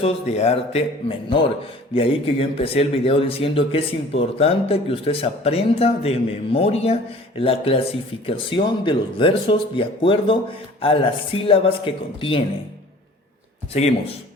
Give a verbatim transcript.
de arte menor. De ahí que yo empecé el video diciendo que es importante que usted se aprenda de memoria la clasificación de los versos de acuerdo a las sílabas que contiene. Seguimos.